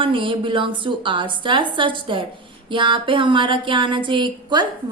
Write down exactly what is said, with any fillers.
A belongs to R star such that यहाँ पे हमारा क्या आना चाहिए इक्वल